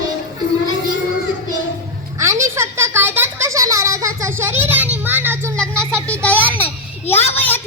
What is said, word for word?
आणि फक्त कायदाच कशाला राधाचं शरीर आणि मन अजून लग्नासाठी तयार नाही. या वयात